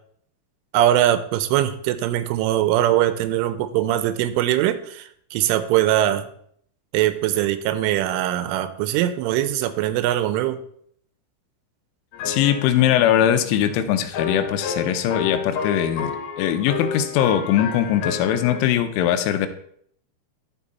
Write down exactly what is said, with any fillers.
Ahora, pues bueno, ya también como ahora voy a tener un poco más de tiempo libre, quizá pueda eh, pues dedicarme a, a, pues sí, como dices, aprender algo nuevo. Sí, pues mira, la verdad es que yo te aconsejaría pues hacer eso y aparte de, eh, yo creo que es todo como un conjunto, ¿sabes? No te digo que va a ser de